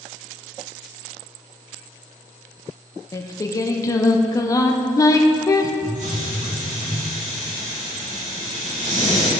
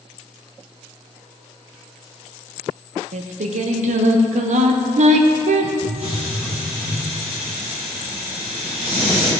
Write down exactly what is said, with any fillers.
It's beginning to look a lot like Christmas.